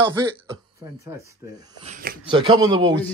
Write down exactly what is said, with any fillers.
outfit? Fantastic. So come on the walls.